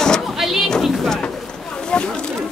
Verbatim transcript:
Олесненько.